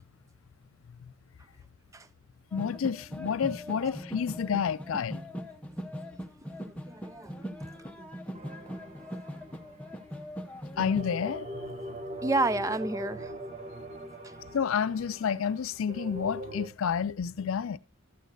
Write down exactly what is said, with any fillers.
What if, what if, what if he's the guy, Kyle? Are you there? Yeah, yeah, I'm here. So I'm just like, I'm just thinking, what if Kyle is the guy?